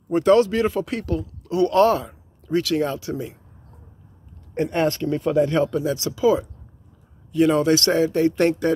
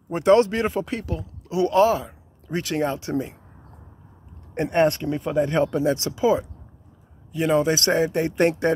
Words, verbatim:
with those beautiful people who are reaching out to me and asking me for that help and that support. You know, they said they think that